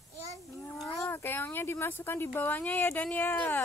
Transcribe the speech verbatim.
Oh, keongnya dimasukkan di bawahnya ya Dan ya.